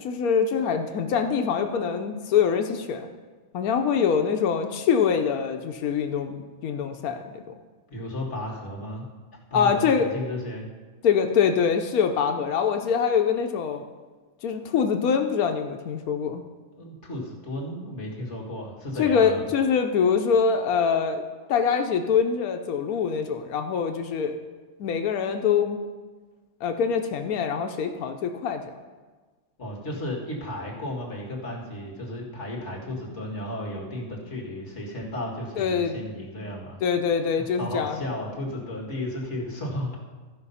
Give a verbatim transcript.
就是这个还很占地方，又不能所有人一起选，好像会有那种趣味的，就是运动运动赛那种。比如说拔河吗？拔啊，河、田径这个些。这个对对是有拔河，然后我记得还有一个那种就是兔子蹲，不知道你有没有听说过？嗯，兔子蹲没听说过，是怎这样的？个就是比如说呃，大家一起蹲着走路那种，然后就是每个人都呃跟着前面，然后谁跑得最快这样。哦，就是一排过吗？每一个班级就是排一排兔子蹲，然后有定的距离，谁先到就谁先对赢，这样吗？对对对，就是好这样。好笑哦，兔子蹲第一次听说。